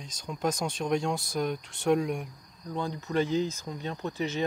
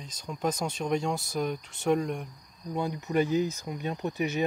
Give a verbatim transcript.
Ils ne seront pas sans surveillance euh, tout seuls, euh, loin du poulailler, ils seront bien protégés.